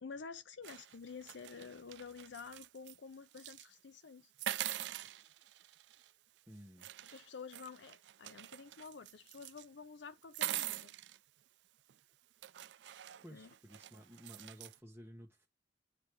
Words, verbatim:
Mas acho que sim, acho que deveria ser legalizado com, com umas bastantes restrições. Hum. As pessoas vão. É, é um bocadinho como o aborto, as pessoas vão, vão usar de qualquer maneira. Pois, é. Por isso, mas ao fazerem no